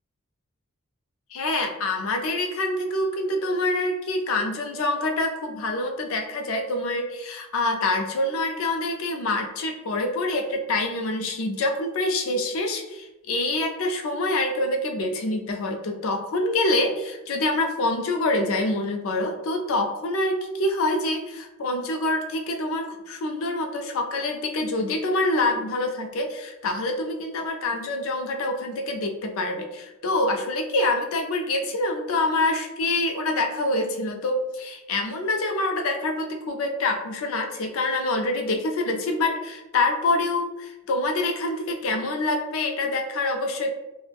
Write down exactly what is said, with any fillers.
হ্যাঁ, আমাদের এখান থেকেও কিন্তু তোমার আর কি কাঞ্চনজঙ্ঘাটা খুব ভালো মতো দেখা যায় তোমার। আহ, তার জন্য আর কি আমাদেরকে মার্চের পরে পরে একটা টাইমে, মানে শীত যখন প্রায় শেষ শেষ এই একটা সময় আর কি আমাদেরকে বেছে নিতে হয়। তো তখন গেলে, যদি আমরা পঞ্চগড়ে যাই মনে করো, তো তখন আর কি কি হয় যে পঞ্চগড় থেকে তোমার খুব সুন্দর মতো সকালের দিকে যদি তোমার লাক ভালো থাকে, তাহলে তুমি কিন্তু আবার কাঞ্চনজঙ্ঘাটা ওখান থেকে দেখতে পারবে। তো আসলে কি, আমি তো একবার গেছিলাম, তো আমার আজকে ওটা দেখা হয়েছিল। তো এমন না যে আমার ওটা দেখার প্রতি খুব একটা আকর্ষণ আছে, কারণ আমি অলরেডি দেখে ফেলেছি, বাট তারপরেও তোমাদের এখান থেকে কেমন লাগবে এটা দেখার অবশ্যই